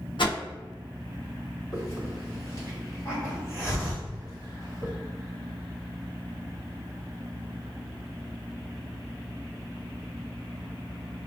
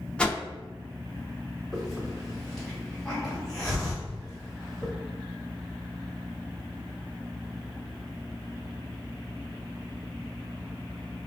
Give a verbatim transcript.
(no speech)